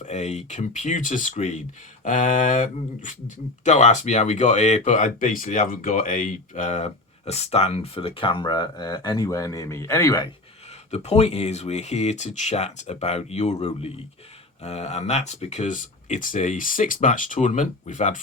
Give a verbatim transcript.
a computer screen. Uh, don't ask me how we got here, but I basically haven't got a uh, a stand for the camera uh, anywhere near me. Anyway, the point is we're here to chat about EuroLeague, uh, and that's because it's a six-match tournament. We've had